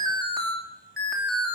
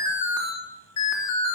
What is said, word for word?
(no speech)